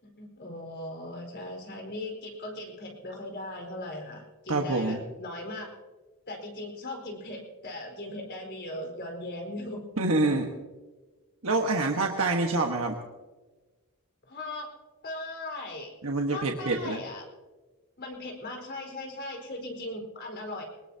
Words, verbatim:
โอ้ใช่ใช่นี่กินก็กินเผ็ดไม่ค่อยได้เท่าไหร่ค่ะกิครับผมนได้แบบน้อยมากแต่จริงๆชอบกินเผ็ดแต่กินเผ็ดได้ไม่เยอะย้อนแย้งอยู่ แล้วอาหารภาคใต้นี่ชอบไหมครับภาคใต้แล้วมันจะเผ็ดภาคใต้เผ็ดนะอ่ะมันเผ็ดมากใช่ใช่ใช่คือจริงๆอันอร่อย